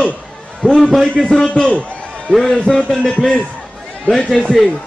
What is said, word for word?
Cool పైకి విసరొద్దు, ఇవి విసరొద్దండి please దయచేసి.